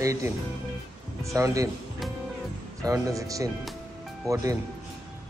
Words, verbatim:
eighteen, seventeen, seventeen, sixteen, fourteen,